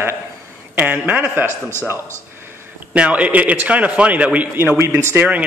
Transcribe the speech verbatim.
and manifest themselves. Now, it, it's kind of funny that we, you know, we've been staring